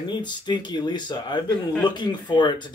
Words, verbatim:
I need Stinky Lisa. I've been looking for it to